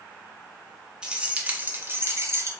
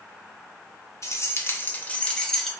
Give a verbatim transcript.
(no speech)